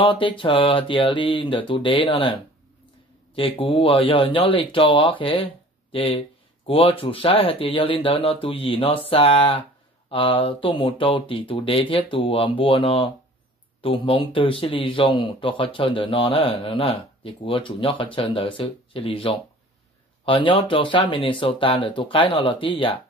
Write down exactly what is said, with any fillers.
nó tết chờ tiệt đi được tụ đế nữa nè chị cú giờ nhớ lấy trò thế chị cú chủ sai hay tiệt giờ lên đó nó tụ gì nó xa tôi một trâu tỷ tụ đế thế tụ mua nó tụ mong từ xử lý rong cho họ chơi được nó nữa nè chị cú chủ nhớ họ chơi được sự xử lý rong họ nhớ trâu sa Minnesota được tụ cái nó là tí dạ